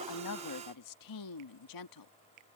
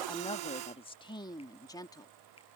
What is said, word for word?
a lover that is tame and gentle,